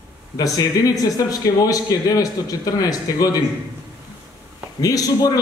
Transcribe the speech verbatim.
da se jedinice srpske vojske devetsto četrnaeste godine nisu borile